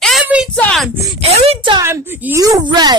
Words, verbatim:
Every time, every time you read